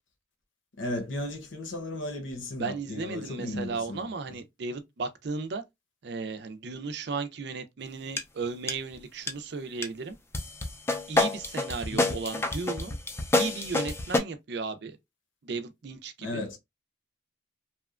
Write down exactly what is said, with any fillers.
Evet, bir önceki filmi sanırım öyle bir isim Ben yaptı. Yine o da izlemedim çok ünlü bir mesela onu isim. ama hani David baktığında e, hani Dune'un şu anki yönetmenini övmeye yönelik şunu söyleyebilirim. İyi bir senaryo olan Dune'u iyi bir yönetmen yapıyor abi. David Lynch gibi. Evet.